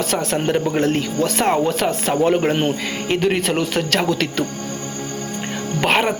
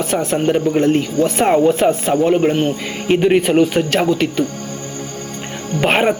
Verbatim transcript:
ಹೊಸ ಸಂದರ್ಭಗಳಲ್ಲಿ ಹೊಸ ಹೊಸ ಸವಾಲುಗಳನ್ನು ಎದುರಿಸಲು ಸಜ್ಜಾಗುತ್ತಿತ್ತು. ಭಾರತ